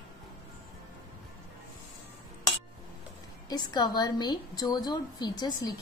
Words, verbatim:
इस कवर में जो जो फीचर्स लिखे